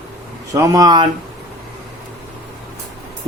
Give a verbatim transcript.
সমান